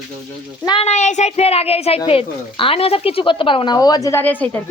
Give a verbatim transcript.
না না এই সাইড ফের আগে এই সাইড ফের আমি ওসব কিছু করতে পারবো না ও যে দাঁড়িয়ে সেই